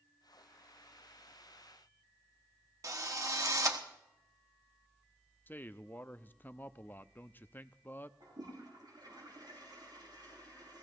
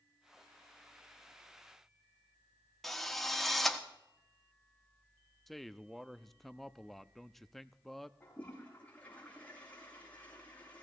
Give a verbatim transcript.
Say, the water has come up a lot, don't you think, Bud?